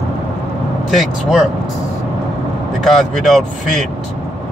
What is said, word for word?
takes works, because without faith